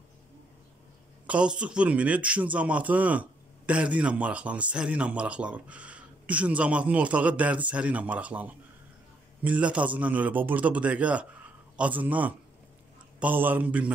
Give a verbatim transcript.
Qalsıq vurmayın, düşün cəmatın dərdi ilə maraqlanır, səri ilə maraqlanır. Düşün cəmatın ortalığa dərdi səri ilə maraqlanır. Millət acından ölüb, burada bu dəqiqə acından bağlarımı bilməm.